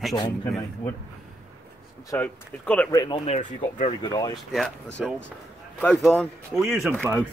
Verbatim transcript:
song, can yeah. they? So it's got it written on there if you've got very good eyes. Yeah, that's so, it. Both on? We'll use them both.